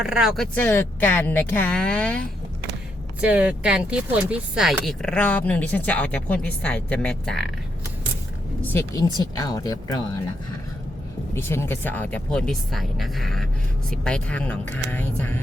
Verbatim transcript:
เราก็เจอกันนะคะเจอกันที่พลพิสัยอีกรอบหนึ่งดิฉันจะออกจากพลพิสัยจะแม่จ๋าเช็คอินเช็คเอาท์เรียบร้อยแล้วค่ะดิฉันก็จะออกจากพลพิสัยนะคะสิไปทางหนองคายจ้า